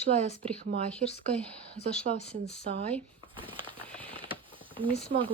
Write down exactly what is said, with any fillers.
Шла я с парикмахерской, зашла в Сенсай. Не смогла